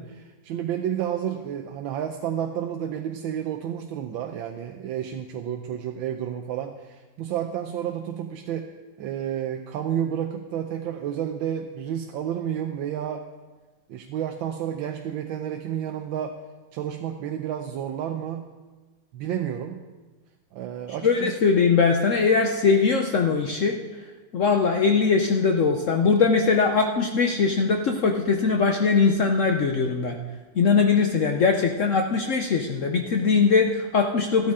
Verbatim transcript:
Şimdi belli bir de hazır e, hani hayat standartlarımız da belli bir seviyede oturmuş durumda. Yani eşim, çoluğum, çocuğum, ev durumu falan. Bu saatten sonra da tutup işte e, kamuyu bırakıp da tekrar özelde risk alır mıyım veya işte bu yaştan sonra genç bir veteriner hekimin yanında çalışmak beni biraz zorlar mı bilemiyorum. E, Şöyle açıkçası... söyleyeyim ben sana, eğer seviyorsan o işi, vallahi elli yaşında da olsan, burada mesela altmış beş yaşında tıp fakültesine başlayan insanlar görüyorum ben. İnanabilirsin yani, gerçekten altmış beş yaşında bitirdiğinde altmış dokuz